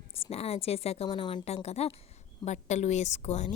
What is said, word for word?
స్నానం చేశాక మనం అంటాం కదా బట్టలు వేసుకో అని.